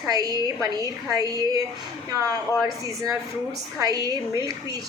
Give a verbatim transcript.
खाइए, पनीर खाइए और सीजनल फ्रूट्स खाइए, मिल्क पीजिए।